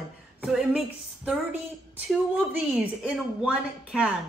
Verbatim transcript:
So it makes thirty-two of these in one can.